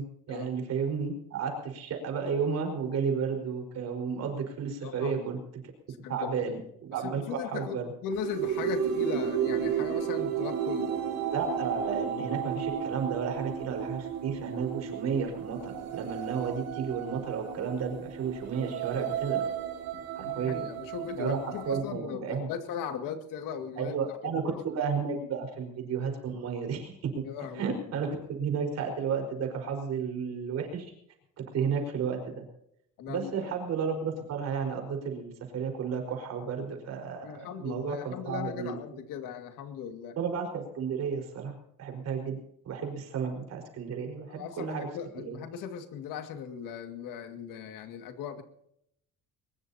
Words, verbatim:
يعني فاهمني، قعدت في الشقة بقى يومها وجالي برد وك ومقضّي كل السفرية اه كنت ك بس كنت كنت تعبان بس وعمّال المفروض انت كحة كنت وبرد. تكون نازل بحاجة تقيلة، يعني حاجة مثلا تراب كله. لأ، لإن هناك ما فيش الكلام ده ولا حاجة تقيلة ولا حاجة خفيفة، هناك غشومية في المطر، لمّا النوّة دي بتيجي والمطر والكلام ده بيبقى في غشومية الشوارع بتغرق حرفيًا. يعني بشوف فيديوهات، وأنا بشوف حرفيًا أصلا بقيت فعلا عربيات بتغرق والمية أيوه، بتاخد أنا كنت بقى هناك بقى في الفيديوهات في المَيّة دي. يا لهوي. أنا كنت هناك ساعة الوقت ده، كان حظي الوِحِش كنت هناك في الوقت ده، أنا بس الحمد لله ربنا سترها يعني، قضّيت السفرية كلّها كُحّة وبرد، الحمد لله، فالموضوع كان الحمد لله صعب أنا جيت على بالنسبة قد لي. كده يعني، الحمد لله. أنا باعشق إسكندرية الصراحة، باحبها جدًا، وباحب السمك بتاع إسكندرية، باحب أنا أصلا كل حاجة بحب في إسكندرية. بحب أسافر اسكندرية عشان ال... ال... ال... يعني الأجواء